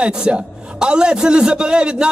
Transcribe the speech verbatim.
Але це не забере від нас